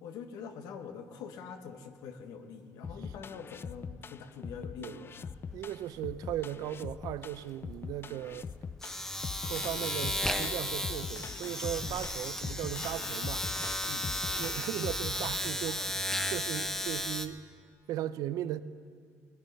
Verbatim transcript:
我就觉得好像我的扣杀总是不会很有力，然后一般要怎么去打出比较有力的扣杀？一个就是跳跃的高度，二就是你那个扣杀那个心跳和速度。所以说杀球我们叫做杀球嘛，那个这个杀速就就是对于非常绝命的